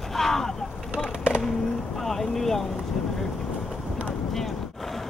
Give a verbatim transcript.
Ah, that fucking... Oh, I knew that one was gonna hurt. God damn.